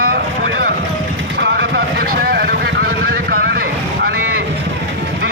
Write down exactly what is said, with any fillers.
स्वागताध्यक्ष advocate Ravindraji Kanade आणि